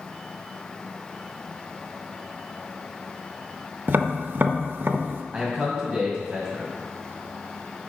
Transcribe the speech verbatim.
I have come today to fetch her.